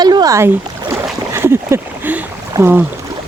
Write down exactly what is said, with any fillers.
Luay. Oh.